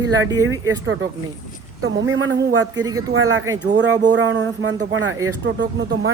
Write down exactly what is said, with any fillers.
લાડી એવી એસ્ટ્રોટોકની. તો મમ્મી મને હું વાત કરી કે તું હાલ આ કંઈ જોરા બોરાવાનો નથી માનતો, પણ આ એસ્ટ્રોટોકનું તો માન.